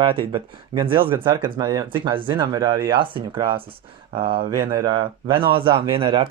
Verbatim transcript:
pētīt, bet gan zils, gan sarkans, cik mēs zinām, ir arī asiņu krāsas. Uh, viena ir uh, venozā un viena ir